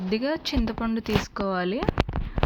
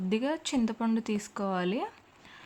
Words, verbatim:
కొద్దిగా చింతపండు తీసుకోవాలి.